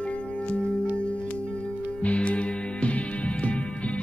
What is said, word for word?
(no speech)